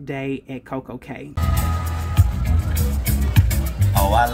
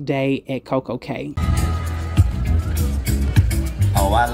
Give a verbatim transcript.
day at CocoCay. Oh, I